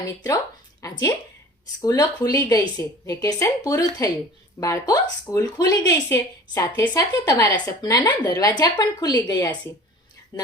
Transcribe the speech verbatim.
મિત્રો આજે સ્કૂલો ખુલી ગઈ છે, વેકેશન પૂરું થયું, બાળકો સ્કૂલ ખુલી ગઈ છે, સાથે સાથે તમારા સપનાના દરવાજા પણ ખુલી ગયા છે।